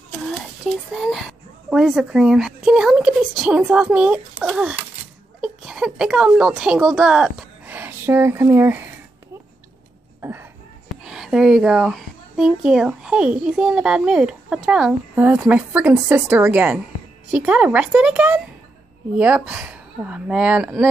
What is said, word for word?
Uh, Jason? What is it, Cream? Can you help me get these chains off me? Ugh. I can't, they got them all tangled up. Sure, come here. Ugh. There you go. Thank you. Hey, you seem in a bad mood. What's wrong? Uh, it's my freaking sister again. She got arrested again? Yep. Oh, man.